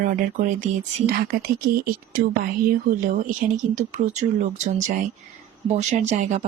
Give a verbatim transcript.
Order করে দিয়েছি। ঢাকা থেকে একটু বাইরে হলেও এখানে কিন্তু প্রচুর লোকজন যায়, বসার জায়গা